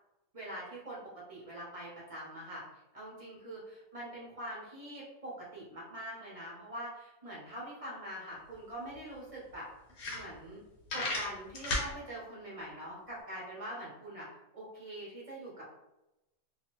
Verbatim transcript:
เวลาที่คนปกติเวลาไปประจำอะค่ะเอาจริงๆคือมันเป็นความที่ปกติมากๆเลยนะเพราะว่าเหมือนเท่าที่ฟังมาค่ะคุณก็ไม่ได้รู้สึกแบบเหมือนกดดันที่จะต้องไปเจอคนใหม่ๆเนาะกลับกลายเป็นว่าเหมือนคุณอะโอเคที่จะอยู่กับ